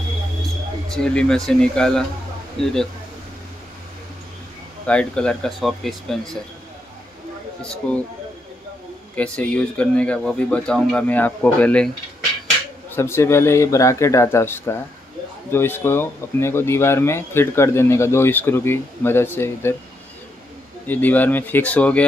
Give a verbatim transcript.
थैली में से निकाला, ये देखो वाइट कलर का सॉफ्ट डिस्पेंसर। इसको कैसे यूज़ करने का वो भी बताऊंगा मैं आपको। पहले सबसे पहले ये ब्रैकेट आता है उसका, जो इसको अपने को दीवार में फिट कर देने का, दो स्क्रू की मदद से। इधर ये दीवार में फिक्स हो गया।